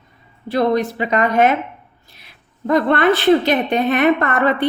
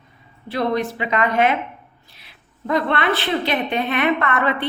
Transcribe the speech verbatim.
जो इस प्रकार है। भगवान शिव कहते हैं, पार्वती